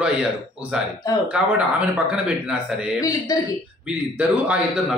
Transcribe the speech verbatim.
అయ్యారు ఒకసారి. కాబట్టి ఆమెను పక్కన పెట్టినా సరే వీళ్ళిద్దరికి వీళ్ళిద్దరు ఆ ఇద్దరు